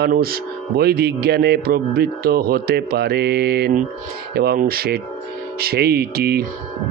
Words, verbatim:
মানুষ বৈদিক জ্ঞানে প্রবৃত্ত হতে পারেন এবং সে সেইটি